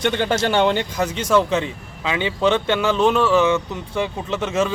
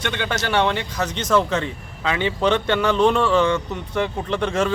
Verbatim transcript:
बचत गटाच्या नावाने खाजगी सावकारी आणि परत त्यांना लोन तुमचं कुठलं तर घर